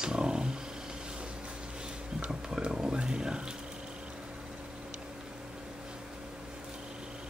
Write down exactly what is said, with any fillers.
So, a couple over here.